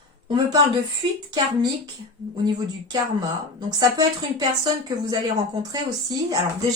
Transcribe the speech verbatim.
On me parle de fuite karmique au niveau du karma. Donc ça peut être une personne que vous allez rencontrer aussi. Alors déjà,